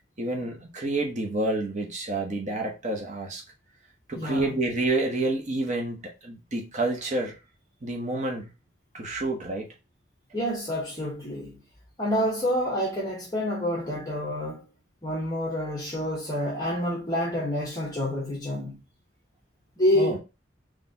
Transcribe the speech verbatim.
even create the world which uh, the directors ask, to Yeah. create the real, real event, the culture, the moment to shoot, right? Yes, absolutely. And also, I can explain about that uh, one more uh, shows uh, Animal Planet and National Geography Channel. The Oh.